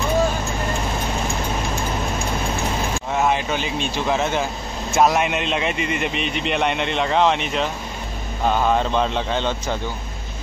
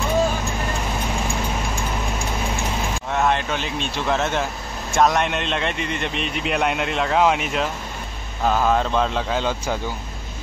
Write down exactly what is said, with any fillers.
Hydraulic નીચું કરે છે. ચાર લાઇનરી લગાવી દીધી છે, બે જી બે લાઇનરી લગાવવાની છે. આ હાર બાર લગાવેલો જ છે હજુ.